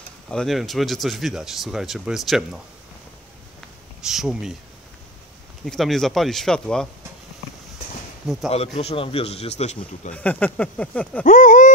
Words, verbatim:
Ale nie wiem, czy będzie coś widać, słuchajcie, bo jest ciemno. Szumi. Nikt nam nie zapali światła. No tak. Ale proszę nam wierzyć, jesteśmy tutaj.